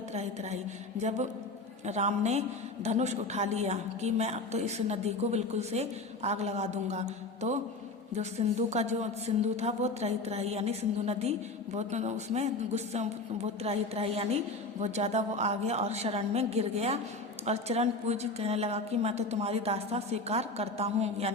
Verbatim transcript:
त्राही त्राही। जब राम ने धनुष उठा लिया कि मैं अब तो इस नदी को बिल्कुल से आग लगा दूंगा, तो जो सिंधु का जो सिंधु था वो त्राही त्राही यानी सिंधु नदी बहुत उसमें गुस्सा बहुत त्राही त्राही यानी बहुत ज़्यादा वो आ गया और शरण में गिर गया और चरण पूज कहने लगा कि मैं तो तुम्हारी दास्तां स्वीकार करता हूँ।